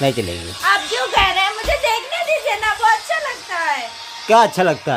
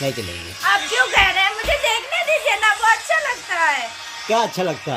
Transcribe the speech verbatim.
नहीं चलेंगे। आप क्यों कह रहे हैं? मुझे देखने दीजिए ना, वो अच्छा लगता है। क्या अच्छा लगता है?